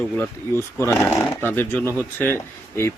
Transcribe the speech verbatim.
ওগুলা ইউজ করা যায় না, তাদের জন্য হচ্ছে এই